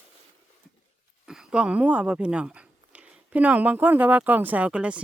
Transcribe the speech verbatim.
กล่องมั่วบ่พี่น้องพี่น้องบางคนก็ว่ากล่องสาวกาฬสินธุ์